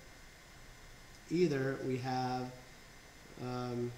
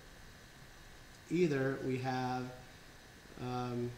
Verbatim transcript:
either we have um,